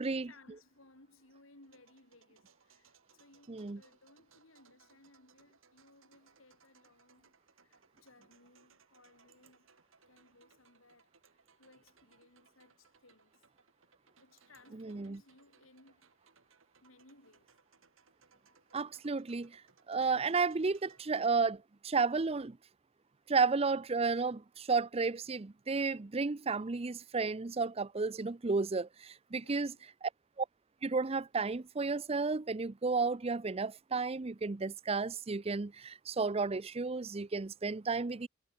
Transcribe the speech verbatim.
Pre. transforms you in very ways. So you Hmm. uh, don't fully understand until you will take a long journey, or you can go somewhere to experience such things which Hmm. transforms you in many ways. Absolutely, uh, and I believe that tra- uh, travel on travel or uh, you know short trips, if they bring families, friends, or couples, you know, closer, Yeah. because at home you don't have time for yourself. When you go out, you have enough time. You can discuss, you can sort out issues, you can spend time with